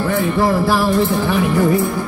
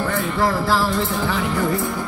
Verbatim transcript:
Where you going down with the tiny Huey?